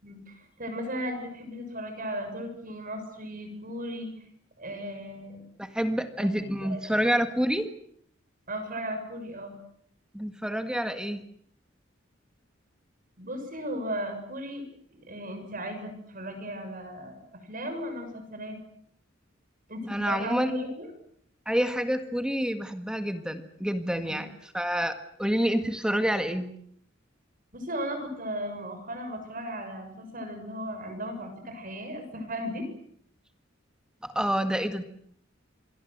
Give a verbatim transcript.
طيب مثلا انت بتحبي تتفرجي على تركي مصري كوري؟ اه. بحب أدي- تتفرجي على كوري؟ انا بتفرج على كوري اه. بتتفرجي على ايه؟ بصي هو كوري. اه انت عايزة تتفرجي على افلام ولا مسلسلات؟ انت انا بتتفرجي على عموما مسلسلات؟ اي حاجه كوري بحبها جدا جدا يعني، فقولي لي انت بتتفرجي على ايه؟ بصي هو انا كنت مؤخرا بتفرج على مسلسل اللي هو عندما تعطيك الحياة السفندي. اه، ده ايه ده؟